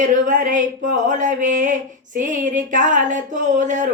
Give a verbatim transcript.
இருவரை போலவே சீரிகால தூதரு